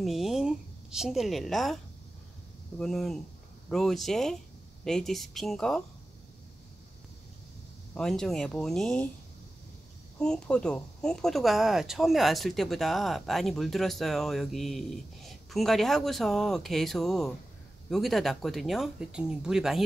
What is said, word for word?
민 신데렐라, 이거는 로제, 레이디스 핑거, 원종 에보니, 홍포도. 홍포도가 처음에 왔을 때보다 많이 물들었어요. 여기 분갈이 하고서 계속 여기다 놨거든요. 그랬더니 물이 많이